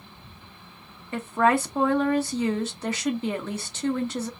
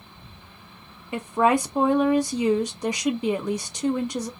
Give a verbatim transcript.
If rice boiler is used, there should be at least two inches